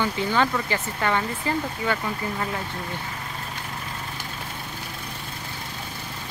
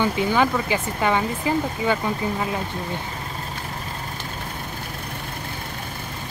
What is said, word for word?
continuar porque así estaban diciendo que iba a continuar la lluvia.